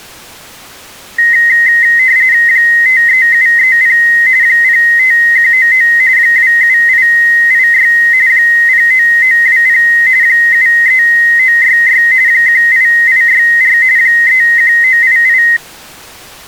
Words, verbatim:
(no speech)